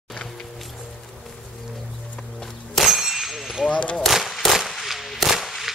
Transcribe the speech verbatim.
Oh,